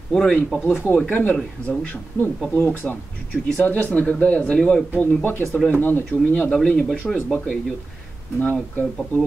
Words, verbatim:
Уровень поплывковой камеры завышен, ну поплывок сам чуть-чуть. И соответственно, когда я заливаю полный бак, я оставляю на ночь, у меня давление большое с бака идет на поплывок.